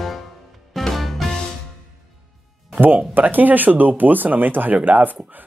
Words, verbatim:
Bom, para quem já estudou o posicionamento radiográfico,